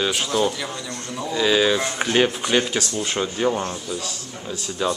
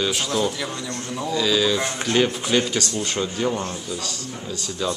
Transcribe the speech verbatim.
что в клетке слушают дело, то есть сидят.